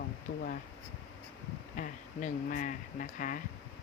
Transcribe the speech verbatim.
สองตัวอ่ะหนึ่งมานะคะ